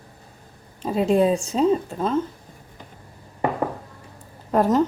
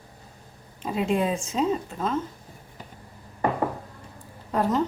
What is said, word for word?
Ready ஆயிடுச்சு. எடுத்துக்கலாம் பாருங்கள்.